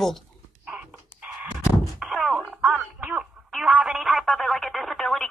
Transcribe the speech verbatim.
So, um, you you have any type of like a disability